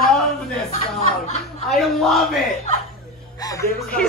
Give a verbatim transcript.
love this song. I love it.